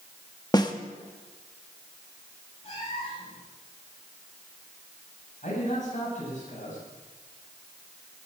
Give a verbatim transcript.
I did not stop to discuss